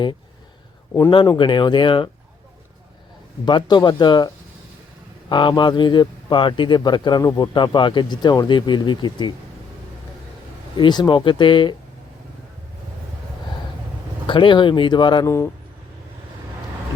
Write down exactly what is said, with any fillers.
ਉਹਨਾਂ ਨੂੰ ਗਿਣਾਉਂਦਿਆਂ ਵੱਧ ਤੋਂ ਵੱਧ ਆਮ ਆਦਮੀ ਦੇ ਪਾਰਟੀ ਦੇ ਵਰਕਰਾਂ ਨੂੰ ਵੋਟਾਂ ਪਾ ਕੇ ਜਿਤਾਉਣ ਦੀ ਅਪੀਲ ਵੀ ਕੀਤੀ। ਇਸ ਮੌਕੇ 'ਤੇ ਖੜੇ ਹੋਏ ਉਮੀਦਵਾਰਾਂ ਨੂੰ